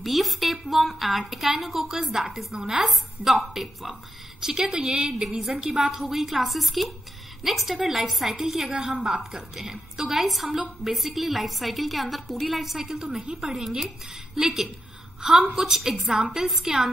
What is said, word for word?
Beef tapeworm and एकाइनोकोकस that is known as dog tapeworm. ठीक है, तो ये डिवीजन की बात हो गई क्लासेस की। नेक्स्ट अगर लाइफ साइकिल की अगर हम बात करते हैं तो गाइस हम लोग बेसिकली लाइफ साइकिल के अंदर पूरी लाइफ साइकिल तो नहीं पढ़ेंगे, लेकिन हम कुछ एग्जाम्पल्स के अंदर